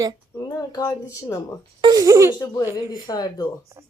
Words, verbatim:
Ne kardeşin ama. Sonuçta bu evin bir ferdi o.